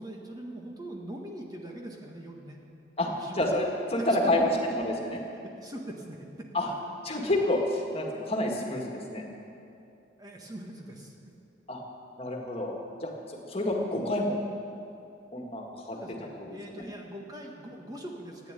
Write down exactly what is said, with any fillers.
それそれもほとんど飲みに行ってるだけですからね、夜ね。あ、じゃあそれ、それただ買い物してるってことですよね。そうですね。あ、じゃあ結構、なんですか、かなりスムーズですね。え、スムーズです。あ、なるほど。じゃあ、そそれがごかいも、こんな変わってたってことですえっ、と、いね。や、ごかい、ご、ご食ですから。